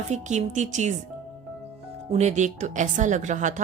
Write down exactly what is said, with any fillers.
काफी कीमती चीज। उन्हें देख तो ऐसा लग रहा था